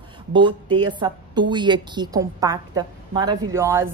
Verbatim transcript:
Botei essa tuia aqui compacta, maravilhosa.